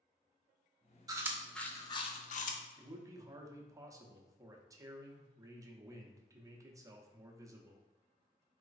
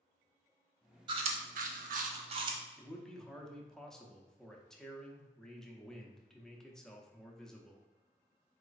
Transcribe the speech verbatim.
It would be hardly possible for a tearing, raging wind to make itself more visible.